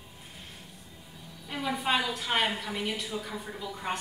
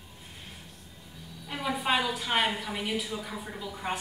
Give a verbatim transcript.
And one final time, coming into a comfortable cross